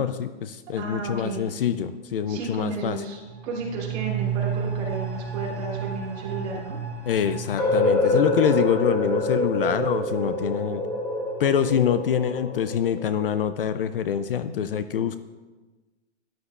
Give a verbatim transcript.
¿sí? es, es ah, mucho okay. más sencillo, sí, es mucho sí, más fácil. Cositos que venden para colocar ahí en las puertas o el mismo celular, ¿no? Exactamente, eso es lo que les digo yo, el mismo celular o si no tienen, pero si no tienen, entonces si necesitan una nota de referencia, entonces hay que buscar